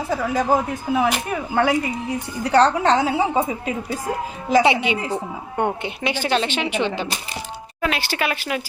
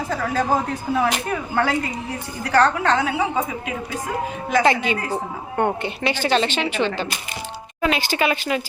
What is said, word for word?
Sir రెండు above తీసుకున్న వాళ్ళకి మళ్ళీ ఇంకా ఇది కాకుండా అదనంగా ఇంకో ఫిఫ్టీ రూపీస్ తగ్గింపు. ఓకే, నెక్స్ట్ కలెక్షన్ చూద్దాం. సో నెక్స్ట్ కలెక్షన్ వచ్చి